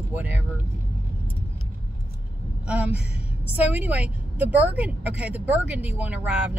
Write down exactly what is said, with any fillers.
whatever. Um, so anyway, the burgundy, okay, the burgundy one arrived